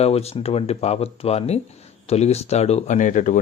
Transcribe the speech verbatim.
వచ్చినటువంటి పాపత్వాన్ని తొలగిస్తాడు అనేటటువంటి